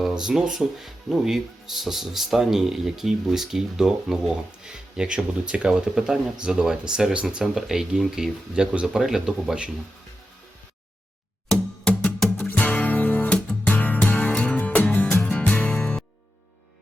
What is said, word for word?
зносу, ну і в стані, який близький до нового. Якщо будуть цікавити питання, задавайте. Сервісний центр A-Game Київ. Дякую за перегляд, до побачення.